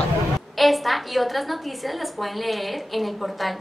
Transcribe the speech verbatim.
Esta y otras noticias las pueden leer en el portal